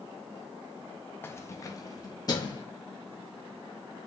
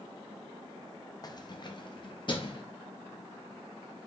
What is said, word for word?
(no speech)